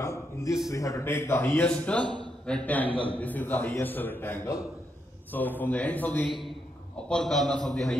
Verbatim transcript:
In this we have to take the highest rectangle. This is the highest rectangle. So from the ends of the upper corners of the highest